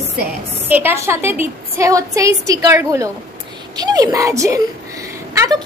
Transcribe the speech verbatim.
এটার সাথে দিচ্ছে হচ্ছে এই স্টিকার গুলো। Can you imagine? এত